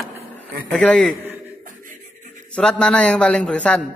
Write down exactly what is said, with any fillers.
Lagi-lagi. Surat mana yang paling berkesan?